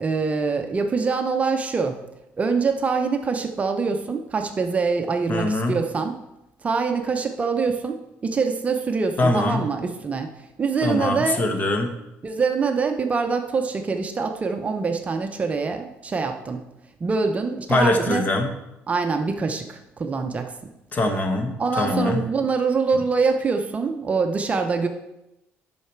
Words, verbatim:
Ee, yapacağın olay şu. Önce tahini kaşıkla alıyorsun. Kaç beze ayırmak Hı-hı. istiyorsan. Tahini kaşıkla alıyorsun. İçerisine sürüyorsun, tamam, tamam mı? Üstüne. Üzerine tamam, de sürdüm. Üzerine de bir bardak toz şekeri, işte atıyorum on beş tane çöreğe şey yaptım. Böldün. İşte paylaştıracağım. Aynen bir kaşık kullanacaksın. Tamam. Ondan tamam. sonra bunları rulo rulo yapıyorsun. O dışarıda